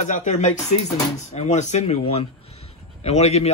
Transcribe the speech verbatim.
Out there make seasonings and want to send me one and want to give me